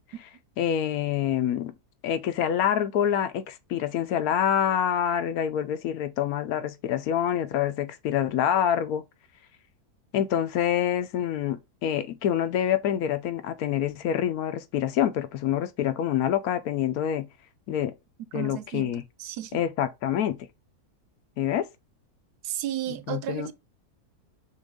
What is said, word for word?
Em, eh, que sea largo, la expiración sea larga y vuelves y retomas la respiración y otra vez expiras largo. Entonces, mm, eh, que uno debe aprender a, ten- a tener ese ritmo de respiración, pero pues uno respira como una loca dependiendo de, de, de ¿Cómo se lo sienta? que Sí. exactamente, ¿sí ves? Sí, otra Entonces, vez.